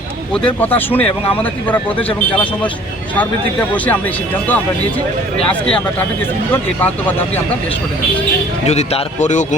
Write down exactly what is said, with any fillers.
ওদের কথা শুনে এবং আমাদের ত্রিপুরা প্রদেশ এবং জেলা সমাজ সার্বিক দিকটা বসে আমরা এই সিদ্ধান্ত আমরা নিয়েছি যে আজকে আমরা ট্রাফিক স্পিড এই বাহাত্তর দাবি আমরা পেশ করে দেব। যদি তারপরেও